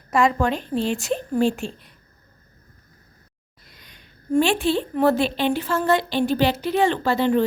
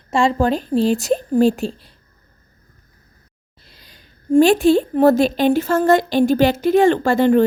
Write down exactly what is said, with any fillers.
তারপরে নিয়েছি মেথি। মেথির মধ্যে অ্যান্টিফাঙ্গাল অ্যান্টিব্যাকটেরিয়াল উপাদান রয়েছে।